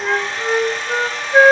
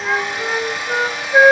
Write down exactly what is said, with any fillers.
(no speech)